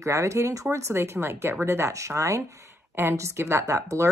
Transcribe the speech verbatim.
gravitating towards, so they can like get rid of that shine and just give that that blur.